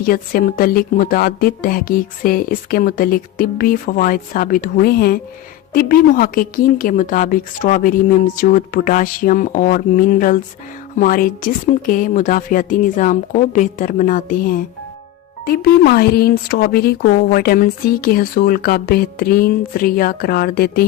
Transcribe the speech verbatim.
शरीयत से मुतल्लिक मुतअद्दिद तहकीक से इसके मुतल्लिक तिब्बी फ़वाइद साबित हुए हैं। तिब्बी मुहक्किकीन के मुताबिक स्ट्रॉबेरी में मौजूद पोटाशियम और मिनरल्स हमारे जिस्म के मुदाफ़ियाती निज़ाम को बेहतर बनाते हैं। तिब्बी माहिरीन स्ट्रॉबेरी को विटामिन सी के हसूल का बेहतरीन ज़रिया करार देते हैं।